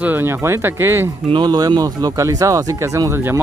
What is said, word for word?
Doña Juanita, que no lo hemos localizado, así que hacemos el llamado.